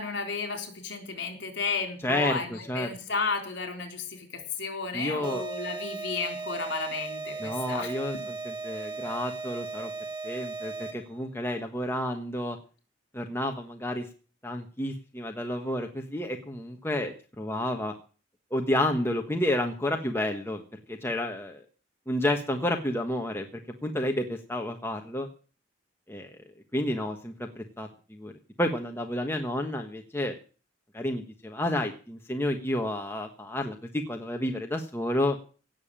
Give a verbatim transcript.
Non aveva sufficientemente tempo, hai Certo, mai cer pensato a dare una giustificazione Io o la vivi ancora malamente questa No, io son sempre grato, lo sarò per sempre, perché comunque lei lavorando tornava magari stanchissima dal lavoro e così e comunque ci provava, odiandolo, quindi era ancora più bello perché ceh era, ehm, un gesto ancora più d'amore, perché appunto lei detestava farlo, ehm, quindi no, ho sempre apprezzato, figurati. Poi quando andavo da mia nonna invece magari mi diceva: "Ah dai, ti insegno io a farla, così quando vai a vivere da solo"